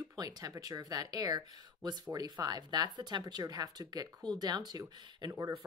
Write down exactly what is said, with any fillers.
point temperature of that air was forty-five. That's the temperature it would have to get cooled down to in order for